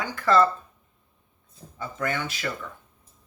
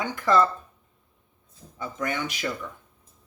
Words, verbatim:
one cup of brown sugar.